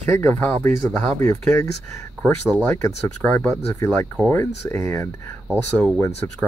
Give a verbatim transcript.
king of hobbies and the hobby of kings. Of course, the like and subscribe buttons if you like coins, and also when subscribing